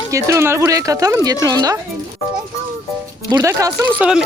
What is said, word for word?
Getir onları buraya katalım. Getir onu da. Burada kalsın Mustafa.